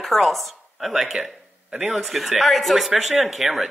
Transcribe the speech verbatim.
curls. I like it. I think it looks good today. All right, so Ooh, especially on camera.